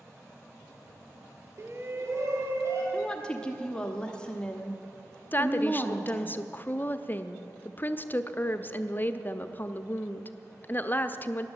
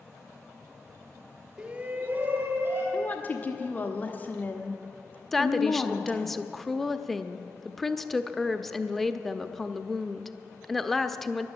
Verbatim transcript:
I want to give you a lesson in... Sad that he should have done so cruel a thing. The prince took herbs and laid them upon the wound, and at last he went